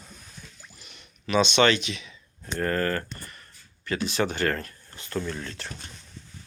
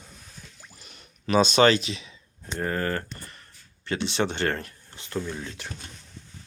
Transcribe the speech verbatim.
на сайті п'ятдесят гривень сто мілілітрів.